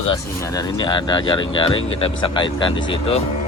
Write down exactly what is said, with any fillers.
gasnya, dan ini ada jaring-jaring kita bisa kaitkan di situ.